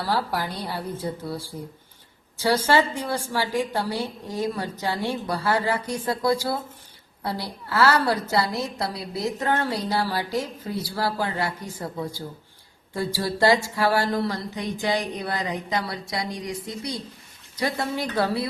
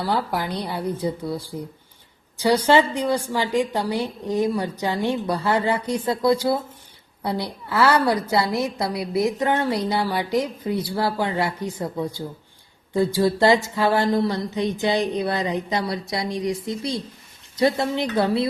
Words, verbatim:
માં પાણી આવી જતું હશે। છ સાત દિવસ માટે તમે એ મરચાંને બહાર રાખી શકો છો અને આ મરચાંને તમે બે ત્રણ મહિના માટે ફ્રીજમાં પણ રાખી શકો છો। તો જોતાં જ ખાવાનું મન થઈ જાય એવા રાયતા મરચાંની રેસીપી જો તમને ગમી